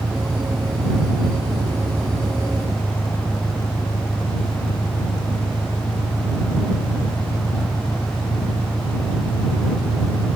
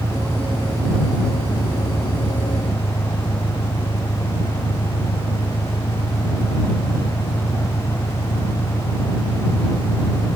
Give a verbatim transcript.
(no speech)